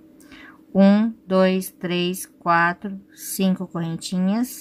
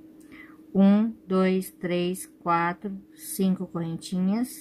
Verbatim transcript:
Um, dois, três, quatro, cinco correntinhas.